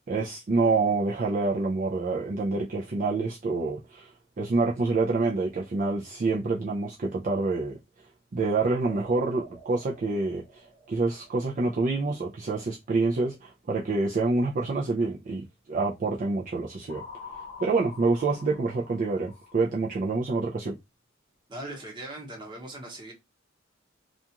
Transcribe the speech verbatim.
Es no dejarle dar el amor, a entender que al final esto es una responsabilidad tremenda y que al final siempre tenemos que tratar de, de darles lo mejor, cosa que quizás cosas que no tuvimos o quizás experiencias para que sean unas personas de bien y aporten mucho a la sociedad. Pero bueno, me gustó bastante conversar contigo, Adrián. Cuídate mucho, nos vemos en otra ocasión. Dale, efectivamente, nos vemos en la siguiente.